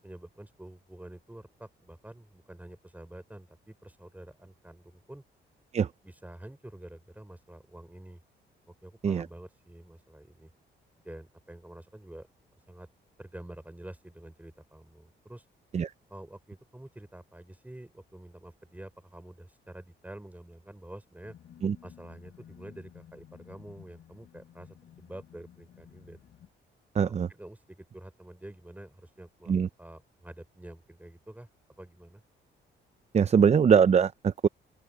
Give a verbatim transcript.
menyebabkan sebuah hubungan itu retak, bahkan bukan hanya persahabatan, tapi persaudaraan kandung pun Iya. bisa hancur gara-gara masalah uang ini. Oke, aku paham Iya. banget sih masalah ini, dan apa yang kamu rasakan juga sangat tergambarkan jelas sih dengan cerita kamu. Terus, Iya. eee, waktu itu kamu cerita apa aja sih waktu minta maaf ke dia? Apakah kamu udah secara detail menggambarkan bahwa sebenarnya Mhm. masalahnya itu dimulai dari kakak ipar kamu, yang kamu kayak merasa terjebak dari pernikahan ini dan, eee, Heeh. mungkin kamu sedikit curhat sama dia gimana harusnya melak Mhm. eee, menghadapinya, mungkin kayak gitu kah? Apa gimana? Ya sebenarnya udah udah aku